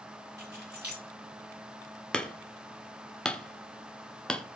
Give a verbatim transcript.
(no speech)